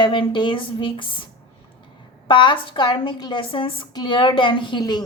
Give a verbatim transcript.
seven days, weeks. Past karmic lessons cleared and healing.